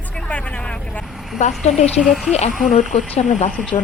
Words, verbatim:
বাস স্ট্যান্ডে এসে গেছি, এখন ওয়েট করছি আমরা বাসের জন্য।